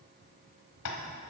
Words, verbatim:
(no speech)